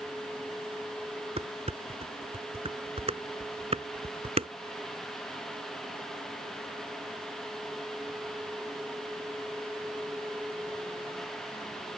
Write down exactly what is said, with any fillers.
(no speech)